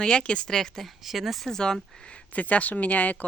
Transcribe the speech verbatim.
Ну як і стригти? Ще не сезон. Це ця, що міняє колір.